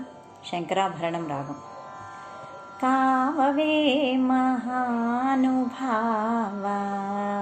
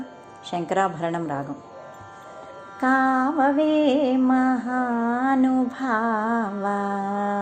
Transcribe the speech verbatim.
Shankarabharanam Ragam. కావవే మహానుభావా